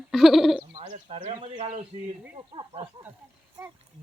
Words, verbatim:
माझ्या तरव्यामध्ये घालवशील